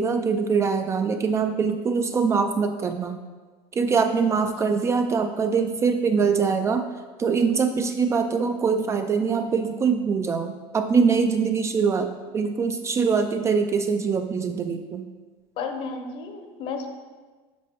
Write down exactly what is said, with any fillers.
गिड़गिड़ाएगा, लेकिन आप बिल्कुल उसको माफ़ मत करना, क्योंकि आपने माफ़ कर दिया तो आपका दिल फिर पिघल जाएगा। तो इन सब पिछली बातों का कोई फ़ायदा नहीं, आप बिल्कुल भूल जाओ। अपनी नई ज़िंदगी शुरुआत बिल्कुल शुरुआती तरीके से जियो अपनी ज़िंदगी को। पर बहन जी, मैं